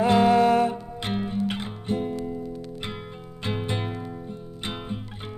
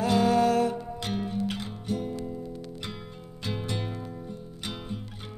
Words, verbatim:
(no speech)